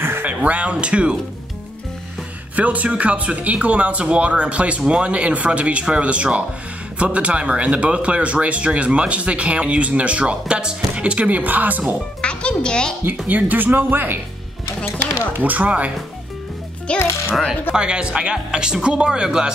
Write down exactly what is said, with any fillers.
All right, round two. Fill two cups with equal amounts of water and place one in front of each player with a straw. Flip the timer and the both players race to drink as much as they can using their straw. That's, it's gonna be impossible. I can do it. You, you're, there's no way. If I can, we'll, we'll try. Do it. All right. All right, guys, I got some cool Mario glasses.